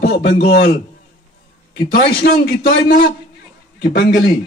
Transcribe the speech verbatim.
po Bengal, Kitay Shnong, Kitay Muluk, Ki Bengali.